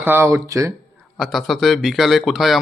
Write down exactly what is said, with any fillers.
খাওয়া হচ্ছে আর তার সাথে বিকালে কোথায়